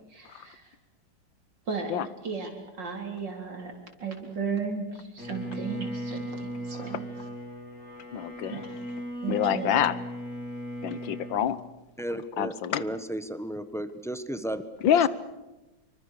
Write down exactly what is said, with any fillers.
But yeah, yeah I uh, I learned something yesterday as well. Well, good. We like that. We're gonna keep it rolling. And, Absolutely. Can I say something real quick? Just because I yeah.